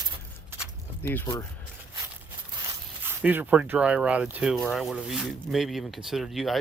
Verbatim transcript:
These were these were pretty dry rotted too, or I would have maybe even considered you. I